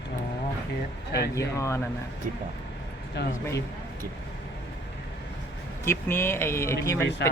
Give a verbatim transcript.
อ๋อเคสใช่ยี่ห้อนั่นนะกิฟต์อ่ะกิฟต์กิฟต์นี้ไอ้ไอ้ที่มันเป็น